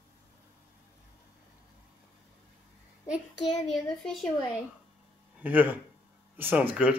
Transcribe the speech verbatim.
Let's scare the other fish away. Yeah, that sounds good.